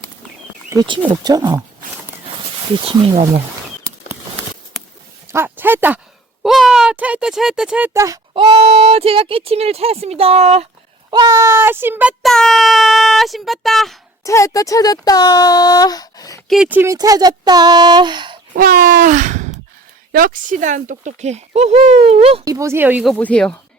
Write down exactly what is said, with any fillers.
개침이 없잖아. 개침이가 뭐. 아, 찾았다! 와, 찾았다, 찾았다, 찾았다! 어, 제가 깨치미를 찾았습니다. 와, 신봤다! 신봤다! 찾았다, 찾았다! 깨치미 찾았다! 와, 역시 난 똑똑해. 우후! 이 보세요, 이거 보세요.